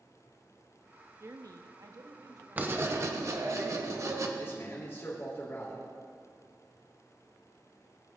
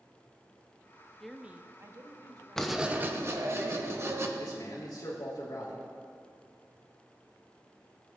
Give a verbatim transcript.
Dear me, I didn't mean to rush you. Thank you. This man is Sir Walter Raleigh.